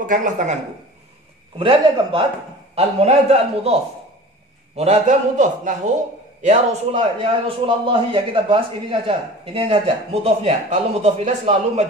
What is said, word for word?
peganglah tanganku. Kemudian yang keempat, al-munada al-mudhaf. Munada mudhaf, nahu ya Rasulullah, ya Rasulullah, ya kita bahas ini saja. Ini saja mudhafnya. Kalau mudhaf ilaih selalu